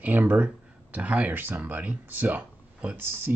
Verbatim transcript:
Amber to hire somebody. So let's see